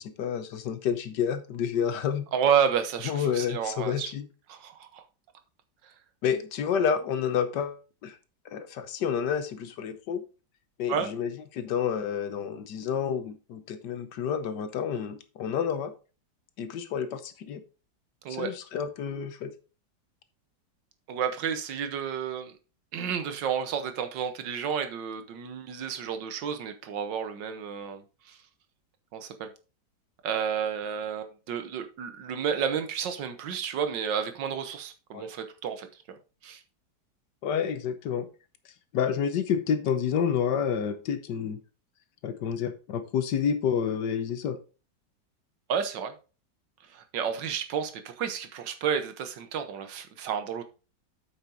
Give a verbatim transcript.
sais pas, soixante-quatre gigas de V RAM Ouais, bah, ça chauffe pour, aussi heu, en son vrai sur batterie. Mais tu vois, là, on en a pas, heu, enfin si, on en a, c'est plus pour les pros, mais Ouais. j'imagine que dans, heu, dans dix ans ou ou peut-être même plus loin, dans vingt ans, on on en aura et plus pour les particuliers. Ça, ce Ouais. serait un peu chouette. Ou après essayer de de faire en sorte d'être un peu intelligent et de de minimiser ce genre de choses, mais pour avoir le même, heu, comment ça s'appelle? Heu, de de le mê la même puissance, même plus, tu vois? Mais avec moins de ressources, comme on Ouais. fait tout le temps, en fait, tu vois? Ouais, exactement. Bah, je me dis que peut-être dans dix ans, on aura, heu, peut-être une enfin, comment dire? Un procédé pour, heu, réaliser ça. Ouais, c'est vrai. Et en vrai, j'y pense, mais pourquoi est-ce qu'ils plongent pas les data centers dans la f enfin, dans l'eau?